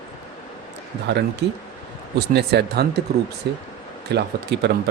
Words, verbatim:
धारण की। उसने सैद्धांतिक रूप से खिलाफत की परंपरा